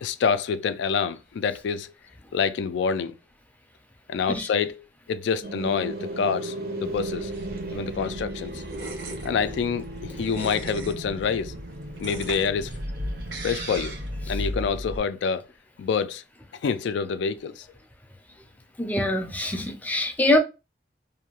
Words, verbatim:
starts with an alarm that feels like in warning, and outside it's just the noise, the cars, the buses, even the constructions. And I think you might have a good sunrise. Maybe the air is fresh for you, and you can also hear the birds instead of the vehicles. Yeah. you know